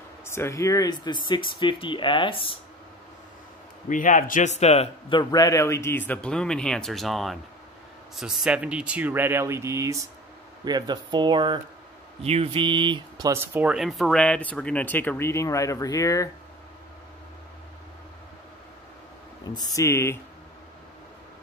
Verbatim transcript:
So here is the six fifty S. We have just the, the red L E Ds, the bloom enhancers on. So seventy-two red L E Ds. We have the four U V plus four infrared. So we're gonna take a reading right over here and see